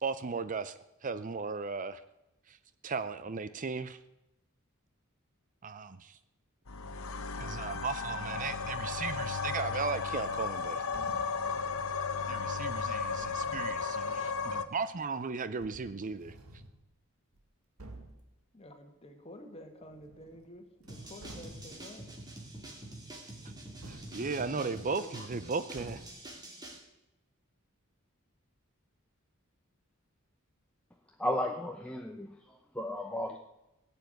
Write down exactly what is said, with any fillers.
Baltimore got has more uh, talent on their team. Um, cause uh, Buffalo, man, they, they receivers, they got. I mean, I like Keon Coleman, but their receivers ain't as experienced. So, but Baltimore don't really have good receivers either. Yeah, their quarterback kind of dangerous. The quarterback they got. Yeah, I know they both. They both can. I like Mark Hennedy for uh, Baltimore.